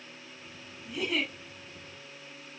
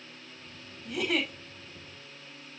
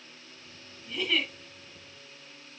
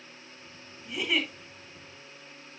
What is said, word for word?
(no speech)